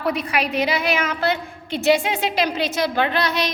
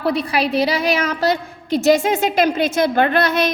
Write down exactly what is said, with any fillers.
आपको दिखाई दे रहा है यहाँ पर कि जैसे जैसे टेम्परेचर बढ़ रहा है